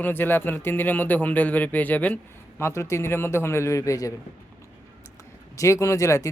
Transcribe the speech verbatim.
কোনো জেলায় আপনারা তিন দিনের মধ্যে হোম ডেলিভারি পেয়ে যাবেন, মাত্র তিন দিনের মধ্যে হোম ডেলিভারি পেয়ে যাবেন। যে কোনো জেলায়